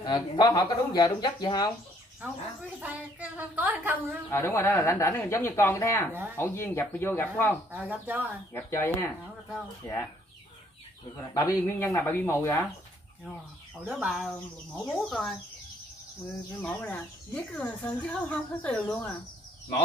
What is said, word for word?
À, có họ có đúng giờ đúng giấc gì không? Không, có hay không nữa. À, đúng rồi, đó là rảnh rảnh giống như con cái ha. Dạ. Hội viên gặp vô gặp, dạ. Phải không? À, gặp cho à. Gặp chơi ha. Dạ. Dạ. Bà bị nguyên nhân là bà bị mù vậy? Hồi đó bà mổ bút rồi. Mổ nè, giết sơn chứ không không hết đường luôn à.